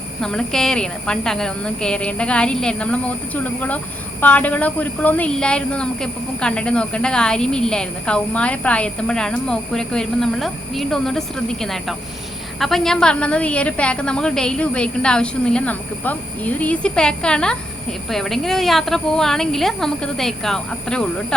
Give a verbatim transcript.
നമ്മൾ കെയർ ചെയ്യണം. പണ്ട് അങ്ങനെ ഒന്നും കെയർ ചെയ്യേണ്ട കാര്യമില്ലായിരുന്നു. നമ്മുടെ മുഖത്ത് ചുളിവുകളോ പാടുകളോ കുരുക്കളോ ഒന്നും ഇല്ലായിരുന്നു. നമുക്ക് എപ്പം കണ്ടിട്ട് നോക്കേണ്ട കാര്യമില്ലായിരുന്നു. കൗമാര പ്രായത്തുമ്പോഴാണ് മോക്കൂരൊക്കെ വരുമ്പോൾ നമ്മൾ വീണ്ടും ഒന്നുകൂടി ശ്രദ്ധിക്കുന്നത് കേട്ടോ. അപ്പം ഞാൻ പറഞ്ഞത് ഈ ഒരു പാക്ക് നമുക്ക് ഡെയിലി ഉപയോഗിക്കേണ്ട ആവശ്യമൊന്നുമില്ല. നമുക്കിപ്പം ഈ ഒരു ഈസി പാക്കാണ്. ഇപ്പോൾ എവിടെയെങ്കിലും യാത്ര പോവുകയാണെങ്കിൽ നമുക്കിത് തേക്കാം, അത്രേ ഉള്ളൂ കേട്ടോ.